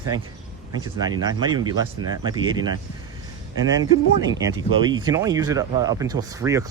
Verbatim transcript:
think. I think it's ninety-nine. Might even be less than that. Might be eighty-nine. And then good morning, Auntie Chloe. You can only use it up, uh, up until three o'clock.